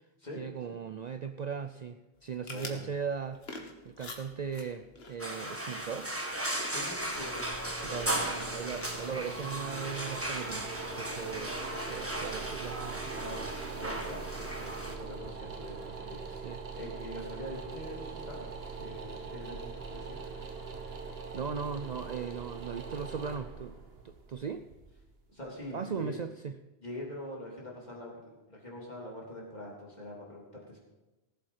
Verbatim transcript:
¿Sí? Tiene como nueve temporadas, sí. Sí, no sé si caché a el cantante eh, Snoop Dogg. No lo aparece en una de las películas. No, no, no, eh, no, no he visto Los Sopranos. ¿Tú, tú, ¿tú sí? O sea, sí. Ah, sí, me mencionaste, sí. Llegué, pero lo dejé de pasar la, lo dejé pausar la cuarta temporada, entonces era para preguntarte si